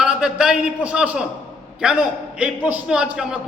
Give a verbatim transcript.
আমাদের দায়নি প্রশাসন কেন এই প্রশ্ন আজকে আমরা